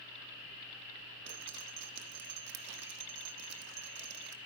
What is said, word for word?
(no speech)